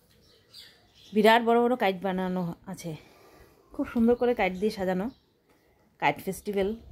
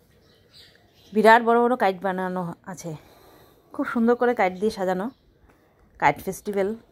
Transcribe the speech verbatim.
বিরাট বড় বড় কাইট বানানো আছে, খুব সুন্দর করে কাইট দিয়ে সাজানো। Kite festival